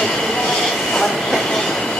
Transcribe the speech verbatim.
one second.